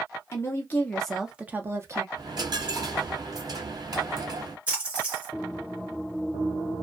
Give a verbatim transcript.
And will you give yourself the trouble of care?